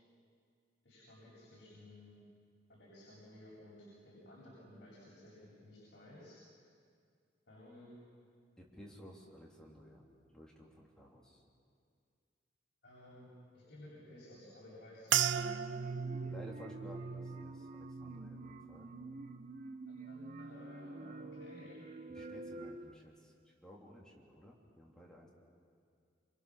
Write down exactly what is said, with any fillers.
Ich schwanke zwischen Alexandria und den anderen, weil ich tatsächlich nicht weiß. Ähm, Ephesos, Alexandria, Leuchtturm von Pharos. ähm, ich gehe mit Ephesos, aber ich weiß. Leider falsch geraten, das ist Alexandria in dem Fall. Ah, okay. Wie steht's denn eigentlich jetzt? Ich glaube unentschieden, oder? Wir haben beide eins.